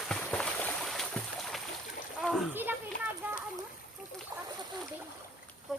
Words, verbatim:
Oh, sila pinag ano, tutustak sa tubig.